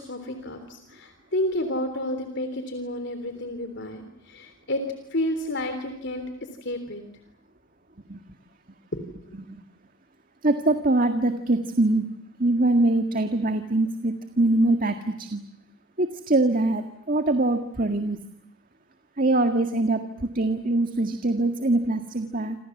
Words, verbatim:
coffee cups. Think about all the packaging on everything we buy. It feels like you can't escape it. That's the part that gets me. Even when you try to buy things with minimal packaging, it's still there. What about produce? I always end up putting loose vegetables in a plastic bag.